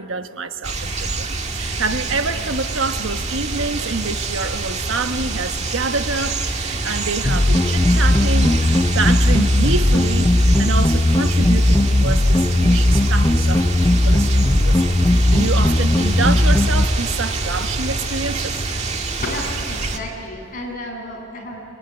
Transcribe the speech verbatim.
judge myself individually. Have you ever come across those evenings in which your whole family has gathered up and they have been chit-chatting, bantering gleefully, and also contributing towards this today's practice of universal music? Do you often indulge yourself in such ravishing experiences? Yeah, exactly. And uh,